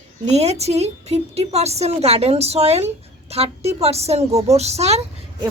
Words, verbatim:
নিয়েছি fifty percent garden soil, thirty percent গোবর সার